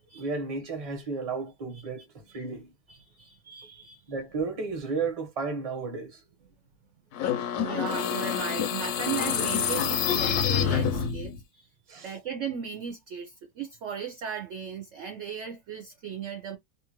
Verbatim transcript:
where nature has been allowed to breathe freely. That purity is rare to find nowadays. Yeah, you are right. Uttarakhand has maintained its natural landscapes better than many states. Its forests are dense and the air feels cleaner. The